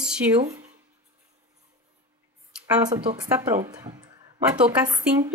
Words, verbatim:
Assistiu. A nossa touca está pronta. Uma touca simples.